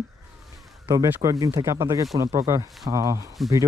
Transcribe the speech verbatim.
তো বেশ কয়েকদিন থেকে আপনাদেরকে কোনো প্রকার ভিডিও